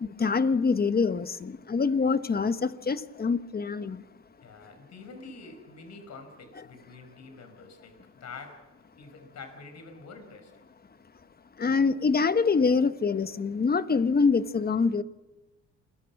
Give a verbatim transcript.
That would be really awesome. I would watch hours of just them planning. Yeah, the, even the mini conflicts between team members, like that, even that made it even more interesting. And it added a layer of realism. Not everyone gets along during.